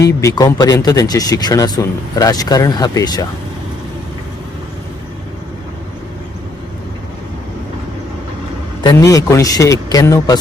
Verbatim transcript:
बी com पर्यंत त्यांचे शिक्षण असून राजकारण हा पेशा. त्यांनी एकोणीसशे एक्क्याण्णव पासून